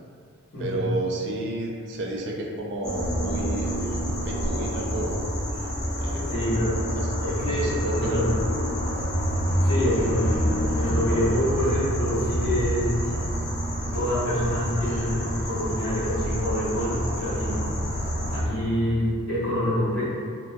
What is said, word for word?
Pero sí se dice que es como muy pay to win el juego. Sí, es que es lo que sí, en los videojuegos, por ejemplo, sí que todas las personas tienen oportunidad de conseguir jugadores buenos, pero aquí, aquí es con lo que compré.